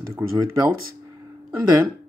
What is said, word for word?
the cruiserweight belts. And then